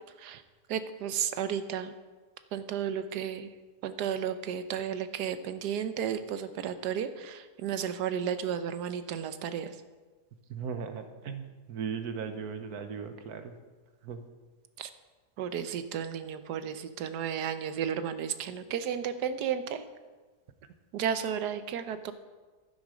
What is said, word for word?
Que pues ahorita, con todo lo que, con todo lo que todavía le quede pendiente del posoperatorio, y me hace el favor y le ayuda a su hermanito en las tareas. Sí, yo te ayudo, yo te ayudo, claro. Pobrecito niño, pobrecito, nueve años, y el hermano es que no, que sea independiente, ya es hora de que haga todo.